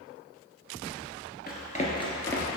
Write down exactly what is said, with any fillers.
(no speech)